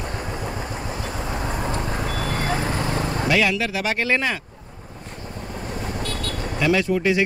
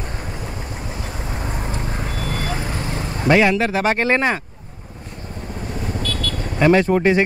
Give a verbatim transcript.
भैया अंदर दबा के लेना। M H forty six